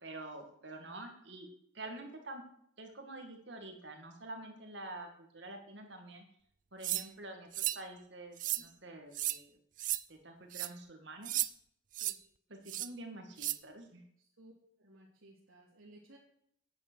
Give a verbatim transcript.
pero pero no, y realmente tam es como dijiste ahorita, no solamente en la cultura latina, también, por ejemplo, en estos países, no sé, de de esta cultura musulmana, Sí, pues sí son bien machistas. súper machistas. El hecho